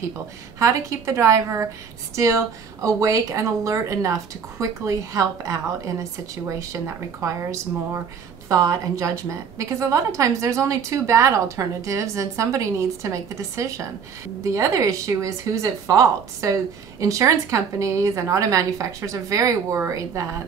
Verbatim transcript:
people. How to keep the driver still awake and alert enough to quickly help out in a situation that requires more thought and judgment. Because a lot of times there's only two bad alternatives and somebody needs to make the decision. The other issue is who's at fault. So insurance companies and auto manufacturers are very worried that